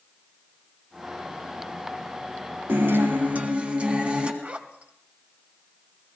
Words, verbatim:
(no speech)